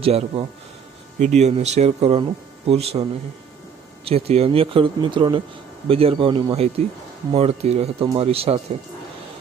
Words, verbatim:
હજાર કો વિડીયોને શેર કરવાનું ભૂલશો નહીં, જેથી અન્ય ખેડૂત મિત્રોને બજાર ભાવની માહિતી મળતી રહે તમારી સાથે।